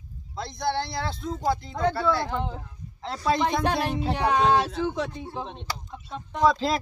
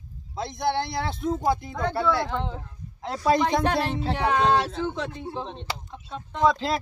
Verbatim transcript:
पैसा नहीं यार सु कति तो कर ले ए पैसा से फेंका सु कति को कब तो फेंक